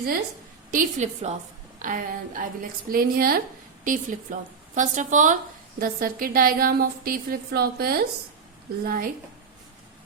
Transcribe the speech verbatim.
This is T flip-flop. I, I will explain here T flip-flop. First of all, the circuit diagram of T flip-flop is like